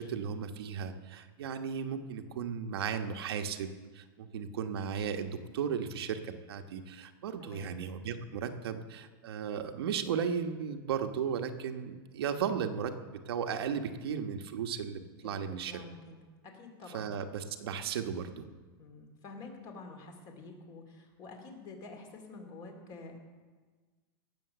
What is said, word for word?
اللي هم فيها، يعني ممكن يكون معايا المحاسب، ممكن يكون معايا الدكتور اللي في الشركة بتاعتي، برضه يعني هو بياخد مرتب آآ مش قليل برضه، ولكن يظل المرتب بتاعه أقل بكتير من الفلوس اللي بتطلع لي من الشركة، أكيد طبعًا. فبس باحسده برضه. إمم، فاهماك طبعًا وحاسة بيك، و وأكيد ده إحساس من جواك